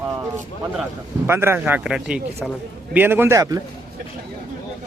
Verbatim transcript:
पंधरा अकरा पंधराशे अकरा ठीक आहे चालेल. बियाणं कोणतं आहे आपलं?